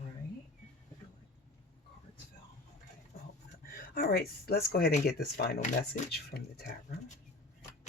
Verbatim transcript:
All right. Cards fell. Okay. Oh. All right. Let's go ahead and get this final message from the tarot.